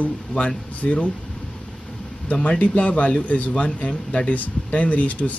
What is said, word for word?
one zero. The multiplier value is one m, that is ten raised to